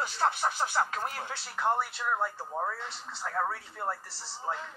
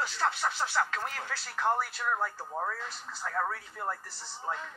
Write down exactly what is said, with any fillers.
Stop, stop, stop, stop. Can we officially call each other like the Warriors? Because like I really feel like this is like